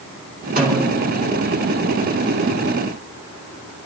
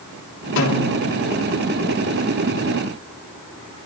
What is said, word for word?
(no speech)